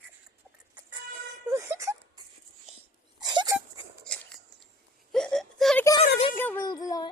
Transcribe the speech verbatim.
Korkarım kapıldılar.